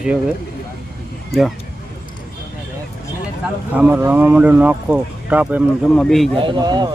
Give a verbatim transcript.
જો આમાં રમવા માંડ્યો આખો સ્ટાફ એમનો જમવા બેસી ગયા હતા.